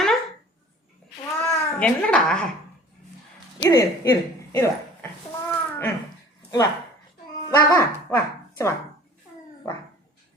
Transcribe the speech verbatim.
என்னடா இரு இரு இரு இரு வா ம் வா வா வா வா சரி வா வா